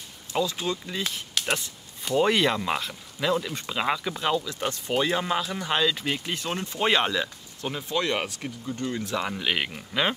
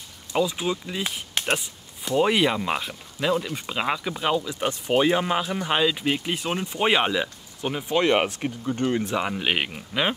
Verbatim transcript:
ausdrücklich das Feuer machen. Ne? Und im Sprachgebrauch ist das Feuer machen halt wirklich so ein Feuerle, so eine Feuersgedönse anlegen. Ne?